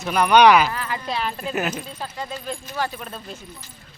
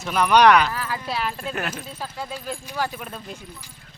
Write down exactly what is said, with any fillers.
అంటే అంటే దెబ్బేసింది చక్కగా దెబ్బేసింది వచ్చి కూడా దెబ్బేసింది